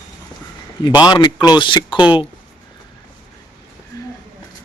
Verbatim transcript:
ਬਾਹਰ ਨਿਕਲੋ, ਸਿੱਖੋ।